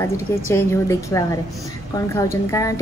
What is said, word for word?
आज टे चेंज हो देखा घरे कौन खाऊँ कारण